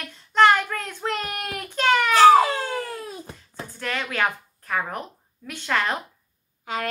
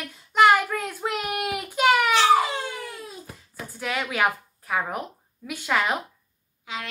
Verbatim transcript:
Libraries Week! Yay! Yay! So today we have Carol, Michelle,